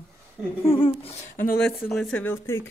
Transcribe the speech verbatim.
And let's let's have a take